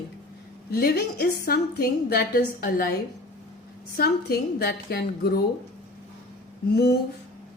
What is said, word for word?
Living is something that is alive, something that can grow, move,